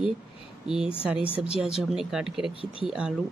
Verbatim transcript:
ये सारी सब्जियां जो हमने काट के रखी थी, आलू